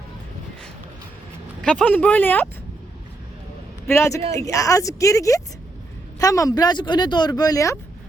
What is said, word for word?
Kafanı böyle yap. Birazcık Biraz... azıcık geri git. Tamam, birazcık öne doğru böyle yap.